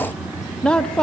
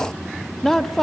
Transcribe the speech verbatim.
Not